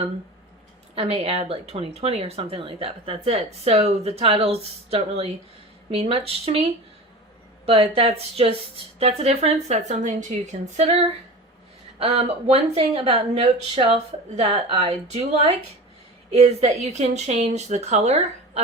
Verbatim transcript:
Um, I may add like twenty twenty or something like that, but that's it. So the titles don't really mean much to me, but that's just, that's a difference. That's something to consider. Um, one thing about Note Shelf that I do like is that you can change the color